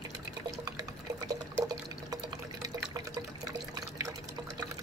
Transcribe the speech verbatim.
(no speech)